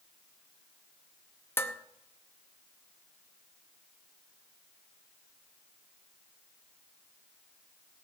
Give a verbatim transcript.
(no speech)